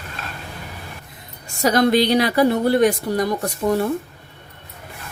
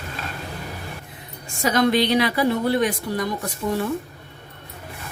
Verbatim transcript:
సగం వేగినాక నువ్వులు వేసుకుందాము ఒక స్పూను.